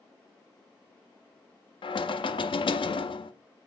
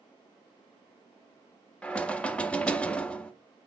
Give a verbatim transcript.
(no speech)